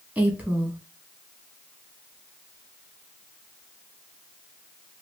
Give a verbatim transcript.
April